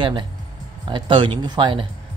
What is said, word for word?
em này. Đấy, từ những cái file này